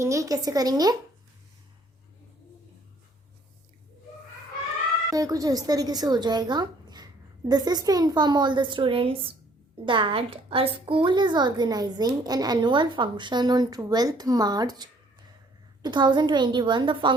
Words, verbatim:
कैसे करेंगे तो कुछ इस तरीके से हो जाएगा। This is to inform all the students that our school is organizing an annual function on twelfth March twenty twenty-one. The function